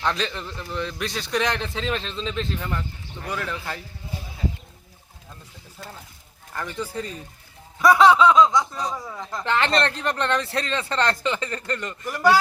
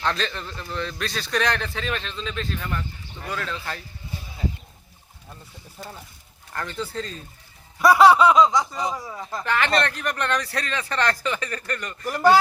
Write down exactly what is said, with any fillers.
আর বিশেষ করে এটা ছেড়ি মাছের জন্য বেশি ফেমাস, তো গরুটাও খাই। আমি তো ছেড়ি, আপনারা কি ভাবলেন আমি ছেড়ি না ছাড়া